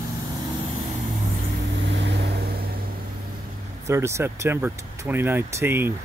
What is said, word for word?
third of September twenty nineteen.